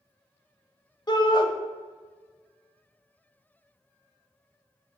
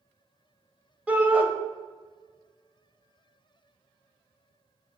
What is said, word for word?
(no speech)